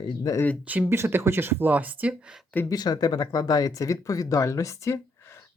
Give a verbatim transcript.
Чим більше ти хочеш власті, тим більше на тебе накладається відповідальності.